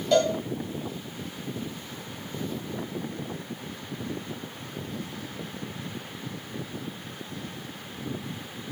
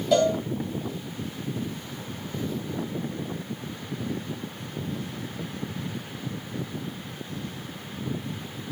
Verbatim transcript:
(no speech)